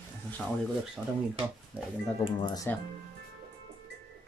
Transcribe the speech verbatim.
Tháng sáu thì có được sáu trăm nghìn không? Để chúng ta cùng xem.